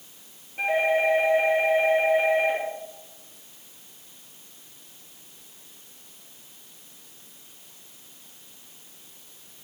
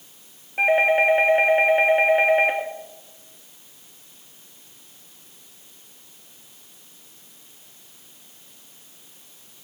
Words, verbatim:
(no speech)